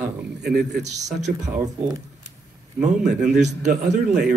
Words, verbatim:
Um, and it, it's such a powerful moment. And there's the other layer